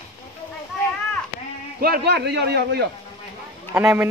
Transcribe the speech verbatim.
Quên quên, lấy vô, lấy vô, lấy vô. Anh em mình